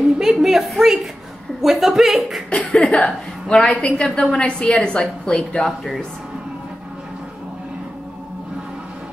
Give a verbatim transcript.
You made me a freak with a beak. What I think of though when I see it is like plague doctors.